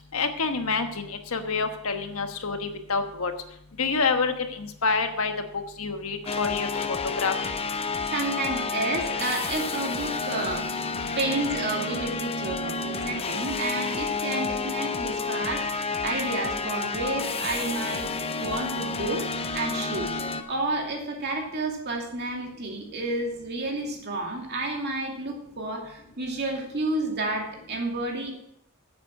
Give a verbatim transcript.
I can imagine it's a way of telling a story without words. Do you ever get inspired by the books you read for your photography? Sometimes yes, uh, if a book uh, paints a vivid picture of a setting, and it can definitely spark ideas for where I might want to go and shoot. Or if a character's personality is really strong, I might look for visual cues that embody